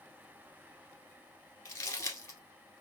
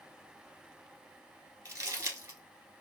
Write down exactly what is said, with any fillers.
(no speech)